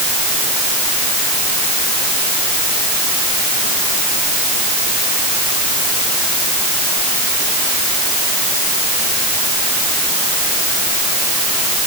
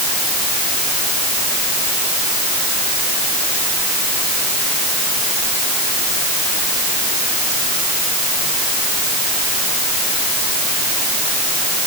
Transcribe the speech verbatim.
(no speech)